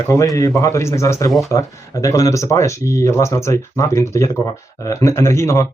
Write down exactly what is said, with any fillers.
Коли багато різних зараз тривог, так, деколи не досипаєш, і, власне, оцей напій, він додає такого енергійного